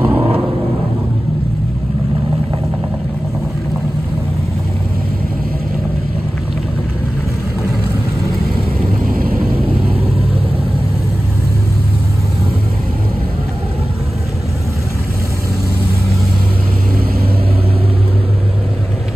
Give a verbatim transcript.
(no speech)